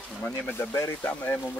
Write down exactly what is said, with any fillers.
אם אני מדבר איתם, הם אומרים